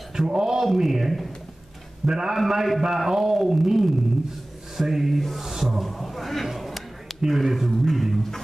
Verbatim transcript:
to all men, that I might by all means save some. Here it is a reading